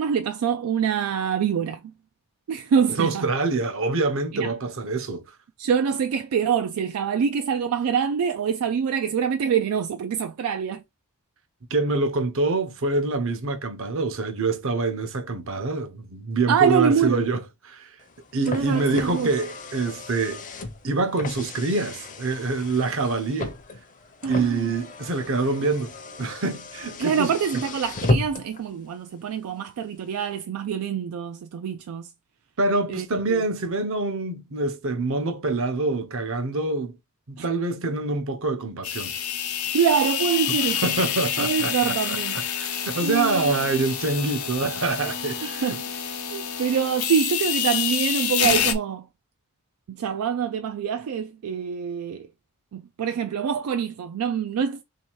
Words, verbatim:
le pasó una víbora. O En sea, Australia, obviamente va a mira, pasar eso. yo no sé qué es peor, si el jabalí que es algo más grande o esa víbora que seguramente es venenosa porque es Australia. Quien me lo contó fue en la misma acampada, o sea, yo estaba en esa acampada, bien Ah, pudo no, me haber sido muero. yo. Puede Y, y me haber sido dijo vos. que este, iba con sus crías, eh, eh, la jabalí, y se le quedaron viendo. Y Claro, pues, aparte si está con las crías, es como que cuando se ponen como más territoriales y más violentos estos bichos. pero pues Eh, también, si ven a un este, mono pelado cagando, tal vez tienen un poco de compasión. claro, puede ser eso. Puede ser también. O sea, ay, el changuito. Pero sí, yo creo que también un poco ahí como charlando de temas viajes. eh, por ejemplo, vos con hijos, no, no es